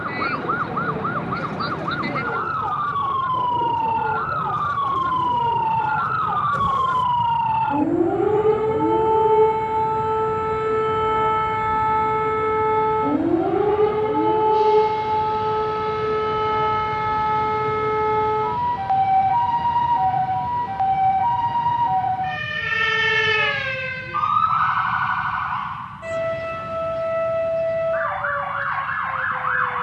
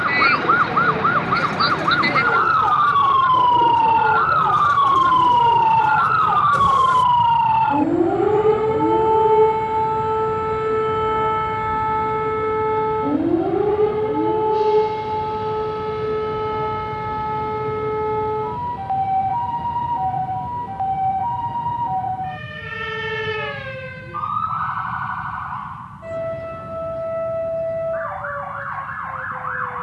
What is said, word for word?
(no speech)